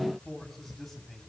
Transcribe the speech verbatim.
force is dissipated.